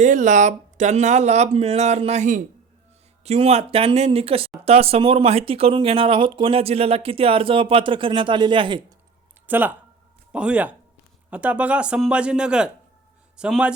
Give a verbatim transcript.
ते लाभ त्यांना लाभ मिळणार नाही किंवा त्यांनी निकष. आता समोर माहिती करून घेणार आहोत कोण्या जिल्ह्याला किती अर्ज अपात्र करण्यात आलेले आहेत. चला पाहूया. आता बघा, संभाजीनगर संभाजी